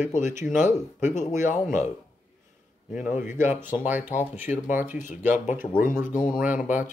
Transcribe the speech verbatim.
people that you know, people that we all know. You know, if you got somebody talking shit about you, so you got a bunch of rumors going around about you.